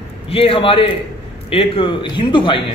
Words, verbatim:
ये हमारे एक हिंदू भाई हैं